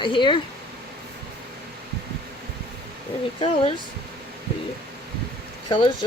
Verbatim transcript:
Here. Any colors? Colors.